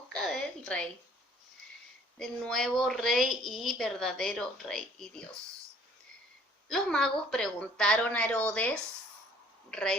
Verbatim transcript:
boca del rey, del nuevo rey y verdadero rey y Dios. Los magos preguntaron a Herodes, rey